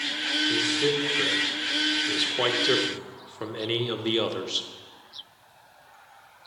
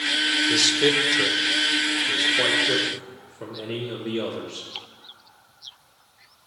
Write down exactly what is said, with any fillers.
This fifth tip was quite different from any of the others.